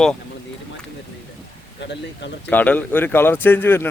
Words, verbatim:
കടൽ ഒരു colour change വരുന്നുണ്ട്.